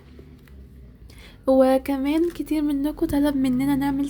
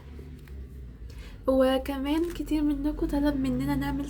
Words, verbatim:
وكمان كتير منكم طلب مننا نعمل